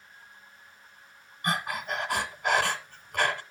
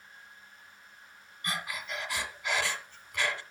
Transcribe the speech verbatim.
(no speech)